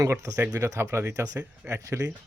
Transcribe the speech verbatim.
করতেছে, এক দুইটা থাপড়া দিতেছে। অ্যাকচুয়ালি